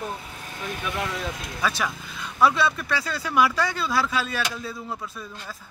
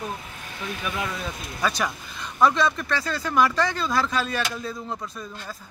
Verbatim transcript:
थोड़ी घबराहट हो जाती है। अच्छा, और कोई आपके पैसे वैसे मारता है कि उधार खा लिया, कल दे दूंगा परसों दे दूंगा, ऐसा?